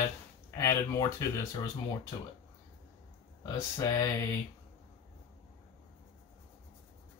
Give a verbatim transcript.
added more to this, there was more to it. Let's say